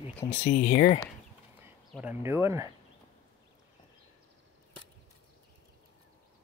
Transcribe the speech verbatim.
You can see here what I'm doing.